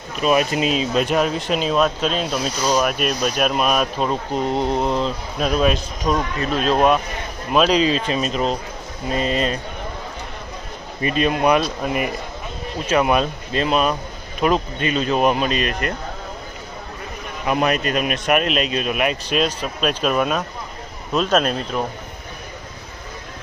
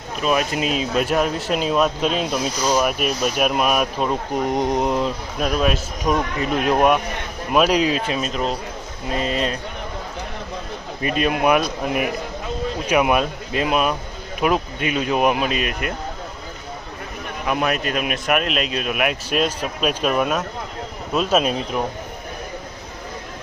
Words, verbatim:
મિત્રો આજની બજાર વિશેની વાત કરીએ તો મિત્રો આજે બજારમાં થોડુંક નરવાઇઝ થોડુંક ઢીલું જોવા મળી રહ્યું છે મિત્રો, ને મીડિયમ માલ અને ઊંચા માલ બેમાં થોડુંક ઢીલું જોવા મળી રહ્યું છે। આ માહિતી તમને સારી લાગી હોય તો લાઇક શેર સબસ્ક્રાઈબ કરવાના ભૂલતા નહીં મિત્રો।